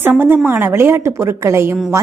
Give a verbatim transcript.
சம்பந்தமான விளையாட்டு பொருட்களையும்